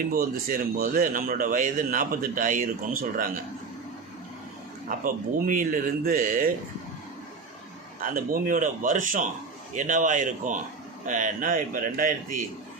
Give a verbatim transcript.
விளிம்பு வந்து சேரும்போது நம்மளோட வயது நாற்பத்தெட்டு ஆகியிருக்கும்னு சொல்கிறாங்க. அப்போ பூமியிலிருந்து அந்த பூமியோட வருஷம் என்னவாக இருக்கும்? ஏன்னா இப்போ ரெண்டாயிரத்தி